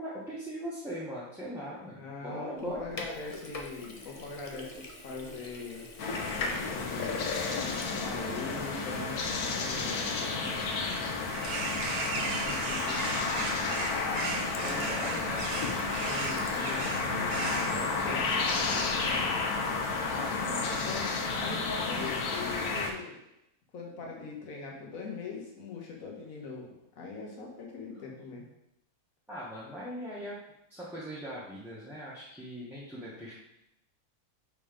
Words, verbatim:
Eu pensei em você, mano. Sei lá, mano. Ah, o povo agradece, o povo agradece fazer. Quando para de treinar por dois meses, murcha todo de novo. Aí é só pra aquele tempo mesmo. Ah, mano, mas aí é- são coisas da vida, né? Acho que nem tudo é perfeito.